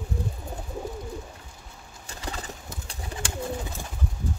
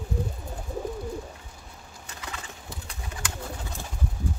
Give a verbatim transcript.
(no speech)